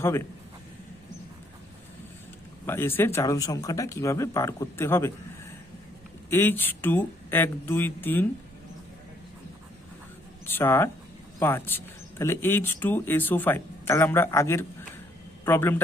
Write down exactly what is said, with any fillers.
হবে বা এস এর জারণ সংখ্যাটা কিভাবে বার করতে হবে। এইচ টু এক দুই তিন চার পাঁচ, তাহলে এইচ টু এস ও ফাইভ। তাহলে আমরা আগের প্রবলেমটা